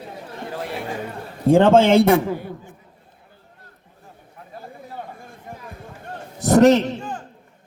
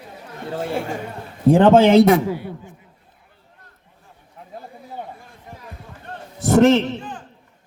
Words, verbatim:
ఇరవై ఐదు శ్రీ